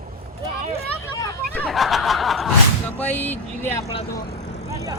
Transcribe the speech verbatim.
કપાઈ જીલે આપણા તો